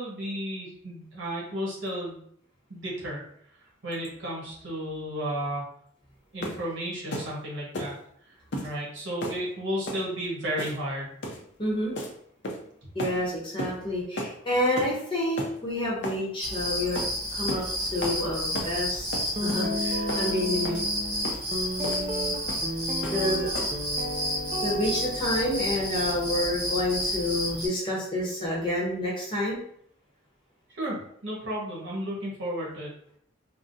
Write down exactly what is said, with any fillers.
be uh, it will still deter when it comes to uh, information, something like that, right? So it will still be very hard. Mm-hmm. Yes, exactly. And I think we have reached, uh, we have come up to uh, best. I mean, the we've reached the time, and uh, we're going to discuss this uh, again next time. Sure, no problem. I'm looking forward to it.